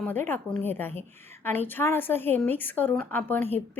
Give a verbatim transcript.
मध्ये टाकून घेत आहे आणि छान असं हे मिक्स करून आपण हे